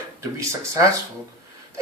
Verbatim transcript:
to be successful,